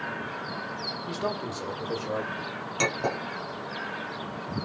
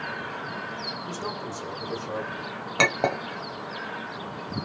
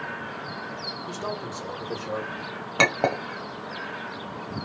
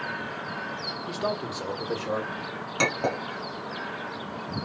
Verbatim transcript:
He stopped himself with a sharp